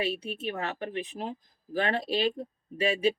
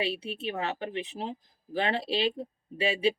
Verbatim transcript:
रही थी कि वहां पर विष्णु गण एक दैत्य